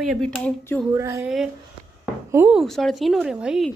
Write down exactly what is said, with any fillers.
अभी टाइम जो हो रहा है ओह साढ़े तीन हो रहे हैं भाई।